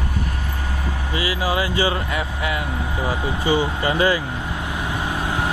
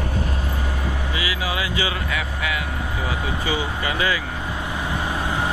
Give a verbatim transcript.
Rhino Ranger F N dua puluh tujuh gandeng.